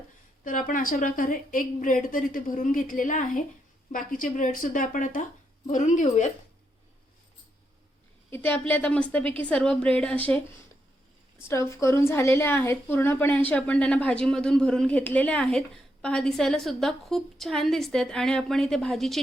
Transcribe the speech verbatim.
तर आपण अशा प्रकारे एक ब्रेड तर इथे भरून घेतलेला आहे. बाकीचे ब्रेड सुद्धा आपण आता भरून घेऊयात. इथे आपले आता मस्तपैकी सर्व ब्रेड असे स्टफ करून झालेले आहेत. पूर्णपणे असे आपण त्यांना भाजीमधून भरून घेतलेले आहेत. पहा, दिसायला सुद्धा खूप छान दिसतात आणि आपण इथे भाजीची